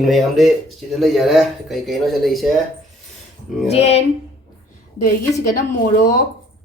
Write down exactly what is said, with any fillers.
ꯃꯌꯥꯝꯗꯤ ꯁꯤꯗ ꯂꯩꯖꯔꯦ ꯀꯩ ꯀꯩꯅꯣ ꯁꯤꯗ ꯂꯩꯁꯦ ꯖꯦꯟ ꯑꯗꯒꯤ ꯁꯤꯒꯅ ꯃꯣꯔꯣꯛ